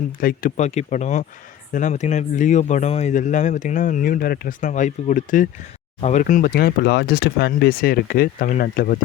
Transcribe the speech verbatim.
Like துப்பாக்கி படம் இதெல்லாம் பார்த்திங்கன்னா, லியோ படம் இது எல்லாமே பார்த்திங்கன்னா நியூ டேரக்டர்ஸ் தான் வாய்ப்பு கொடுத்து அவருக்குன்னு பார்த்திங்கன்னா இப்போ லார்ஜஸ்ட் ஃபேன் பேஸே இருக்குது தமிழ்நாட்டில் பார்த்திங்கன்னா.